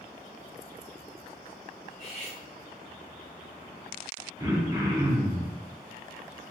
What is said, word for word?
(no speech)